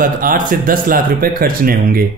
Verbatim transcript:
लगभग आठ से दस लाख रुपए खर्चने होंगे।